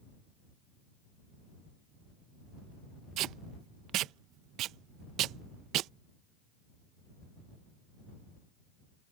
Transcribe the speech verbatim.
(no speech)